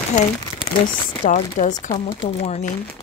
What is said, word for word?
Okay, this dog does come with a warning.